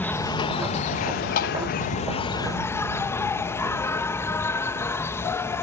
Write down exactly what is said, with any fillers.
(no speech)